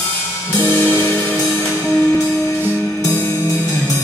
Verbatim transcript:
(no speech)